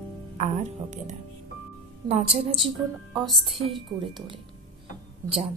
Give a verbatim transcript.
আর হবে না। নাচানাচি মন অস্থির করে তোলে।